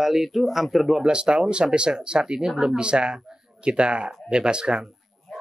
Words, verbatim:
Bali itu hampir dua belas tahun sampai saat ini belum bisa kita bebaskan.